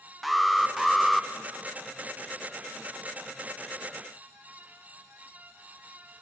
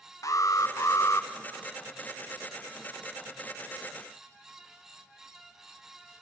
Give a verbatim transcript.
(no speech)